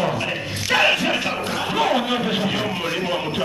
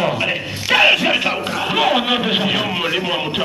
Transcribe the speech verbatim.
Quel est le